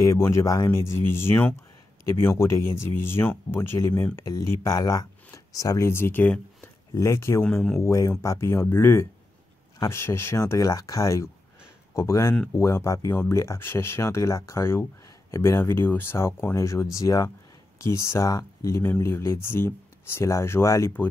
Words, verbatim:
Et bon Dieu pas mes division, depuis on côté gain division, bon Dieu lui-même li pas là. Ça veut dire que les que ou même ouais un papillon bleu a chercher entre la caillou. Comprendre ouais un papillon bleu a chercher entre la caillou. Et bien dans vidéo ça on connaît aujourd'hui qui ça lui-même li veut dire c'est la joie li